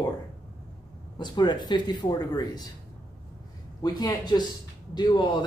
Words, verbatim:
Let's put it at fifty-four degrees. We can't just do all that.